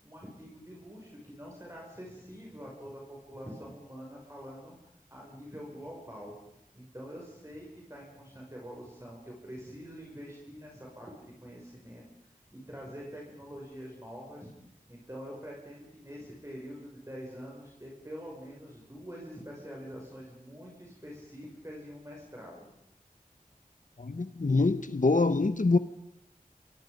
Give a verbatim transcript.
um artigo de luxo que não será acessível a toda a população humana, falando a nível global. Então, eu sei que está em constante evolução, que eu preciso investir nessa parte de conhecimento e trazer tecnologias novas. Então, eu pretendo que nesse período de dez anos ter pelo menos duas especializações muito específicas e um mestrado. Muito boa, muito boa.